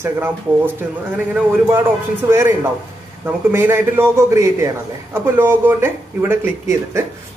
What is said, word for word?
Instagram post എന്ന് അങ്ങനെ ഇങ്ങനെ ഒരുപാട് ഓപ്ഷൻസ് വേറെ ഉണ്ടാവും. നമുക്ക് മെയിൻ ആയിട്ട് ലോഗോ ക്രിയേറ്റ് ചെയ്യാനല്ലേ. അപ്പോൾ ലോഗോന്റെ ഇവിടെ ക്ലിക്ക് ചെയ്തിട്ട്